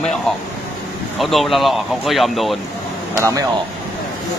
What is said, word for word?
ไม่ออกเขาโดนเวลาเราออกเขาก็ยอมโดนเวลาไม่ออก